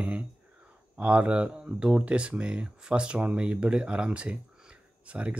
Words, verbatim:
हैं और दौड़ते समय फर्स्ट राउंड में ये बड़े आराम से सारे